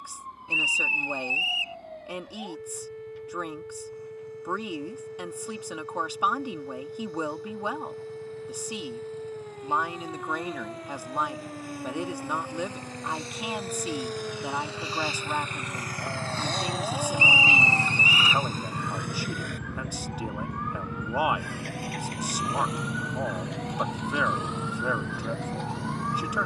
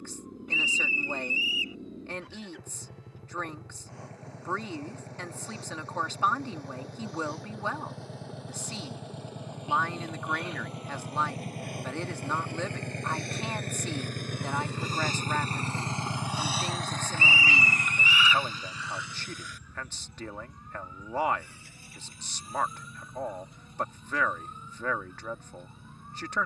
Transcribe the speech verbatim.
in a certain way, and eats, drinks, breathes, and sleeps in a corresponding way, he will be well. The seed lying in the granary has life, but it is not living. I can see that I progress rapidly in things of similar meaning. Telling them how cheating and stealing and lying isn't smart at all, but very, very dreadful. She turned